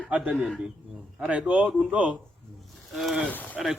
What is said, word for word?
addani andi aray do dum do eh aray